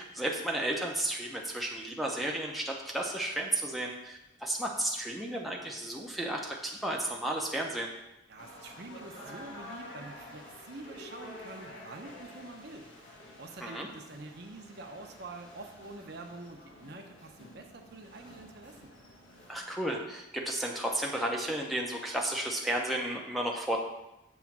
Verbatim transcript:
Selbst meine Eltern streamen inzwischen lieber Serien, statt klassisch fernzusehen. Was macht Streaming denn eigentlich so viel attraktiver als normales Fernsehen? Ja, Streaming ist so beliebt, weil man flexibel schauen kann, wann und wo man will. Außerdem Mhm. gibt es eine riesige Auswahl, oft ohne Werbung und die Inhalte passen besser zu den eigenen Interessen. Ach cool. Gibt es denn trotzdem Bereiche, in denen so klassisches Fernsehen immer noch vor